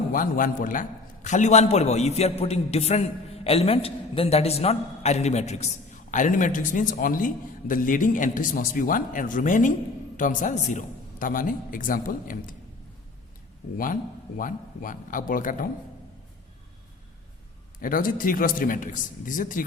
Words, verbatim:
One one পড়লা খালি one পড়ব if you R putting different element then that is not identity matrix. Identity matrix means only the leading entries must be one and remaining terms are zero. tamane example emti one one one a polka term eta hoche three cross three matrix. This is a three